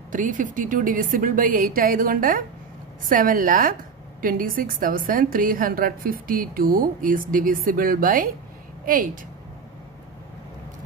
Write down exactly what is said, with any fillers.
Three fifty to divisible by eight ആയതുകൊണ്ട് seven lakh twenty six thousand three hundred fifty two is divisible by eight.